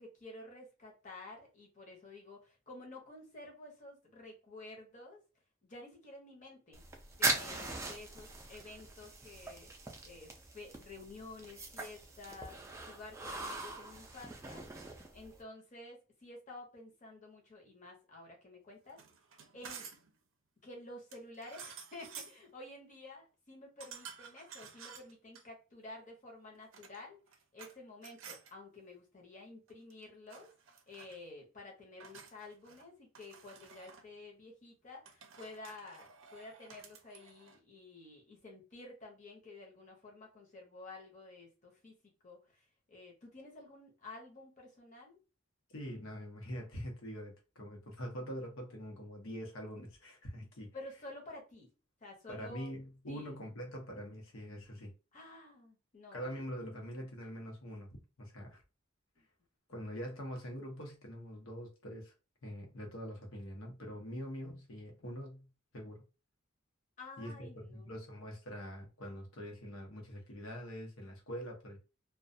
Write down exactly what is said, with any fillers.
que quiero rescatar y por eso digo, como no conservo esos recuerdos, ya ni siquiera en mi mente, de, de esos eventos, que, eh, fe, reuniones, fiestas, jugar con amigos en mi infancia. Entonces sí he estado pensando mucho, y más ahora que me cuentas, en que los celulares hoy en día sí me permiten eso, sí me permiten capturar de forma natural ese momento, aunque me gustaría imprimirlos eh, para tener mis álbumes y que cuando ya esté viejita pueda, pueda tenerlos ahí y, y sentir también que de alguna forma conservo algo de esto físico. Eh, ¿Tú tienes algún álbum personal? Sí, no, imagínate, te digo, como fotógrafo tengo como diez álbumes aquí. Pero solo para ti. O sea, solo... Para mí, sí. Uno completo para mí, sí, eso sí. Ah, no. Cada miembro de la familia tiene al menos uno. O sea, cuando ya estamos en grupos sí tenemos dos, tres eh, de toda la familia, ¿no? Pero mío, mío, sí, uno seguro. Ay, y este, por ejemplo, no. se muestra cuando estoy haciendo muchas actividades en la escuela, por,